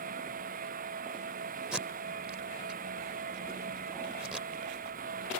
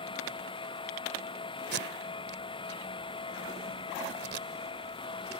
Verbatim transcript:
(no speech)